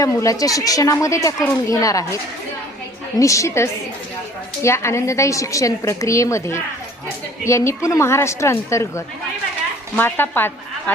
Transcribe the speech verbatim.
मुलाच्या शिक्षणामध्ये त्या करून घेणार आहेत। निश्चितच या आनंददायी शिक्षण प्रक्रियेमध्ये या निपुण महाराष्ट्र अंतर्गत माता पात